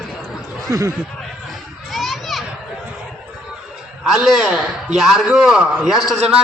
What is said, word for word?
ಅಲ್ಲಿ ಯಾರಿಗೂ ಎಷ್ಟು ಜನ